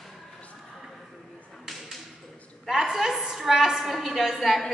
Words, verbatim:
That's a stress when he does that.